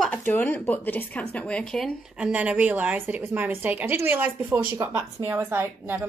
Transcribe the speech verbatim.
what I've done, but the discount's not working. And then I realised that it was my mistake. I did realise before she got back to me, I was like, never